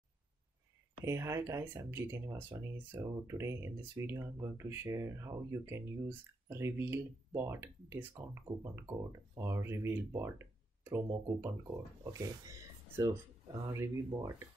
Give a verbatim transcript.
Hey, hi guys, I'm Jiten Vaswani. So today in this video I'm going to share how you can use reveal bot discount coupon code or reveal bot promo coupon code. Okay, so uh, reveal bot